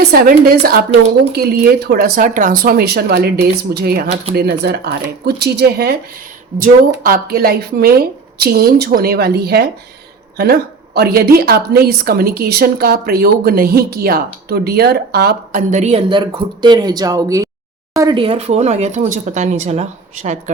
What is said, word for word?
Seven days आप लोगों के लिए थोड़ा सा ट्रांसफॉर्मेशन वाले डेज मुझे यहाँ थोड़े नज़र आ रहे हैं। कुछ चीज़ें हैं जो आपके लाइफ में चेंज होने वाली है है ना। और यदि आपने इस कम्युनिकेशन का प्रयोग नहीं किया तो डियर आप अंदर ही अंदर घुटते रह जाओगे। और डियर फ़ोन आ गया था, मुझे पता नहीं चला, शायद